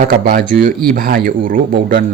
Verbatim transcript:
Akabajuyo ibahayo uro baudan